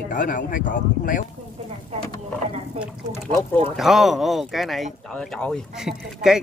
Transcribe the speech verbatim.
cỡ nào cũng thấy cột cũng léo. Lúc luôn. Trời ơi, cái này trời ơi trời. cái